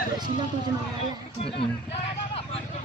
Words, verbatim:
Sila po jumalaan.